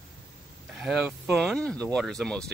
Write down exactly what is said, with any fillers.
Have fun. The water is almost